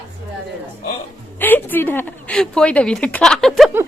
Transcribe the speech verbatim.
ကြည့်တာဖိုးရတဲ့ပြီးတကားတော့